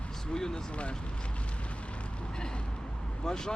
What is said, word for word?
свою незалежність. Бажаю